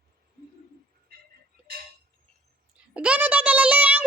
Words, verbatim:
गणू दादाला लय